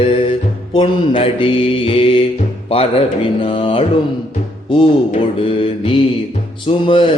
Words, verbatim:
பொன்னடியே பரவினாலும் பூவொடு நீர் சும